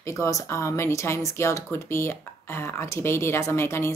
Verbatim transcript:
because uh, many times guilt could be uh, activated as a mechanism